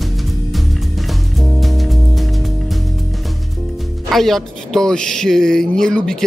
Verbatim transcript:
Ajat ktoś nie lubi, kiedy